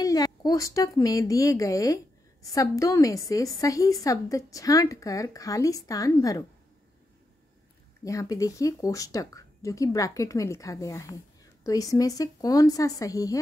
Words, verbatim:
कोष्टक में दिए गए शब्दों में से सही शब्द छांटकर खाली स्थान भरो। यहाँ पे देखिए कोष्टक जो कि ब्रैकेट में लिखा गया है, तो इसमें से कौन सा सही है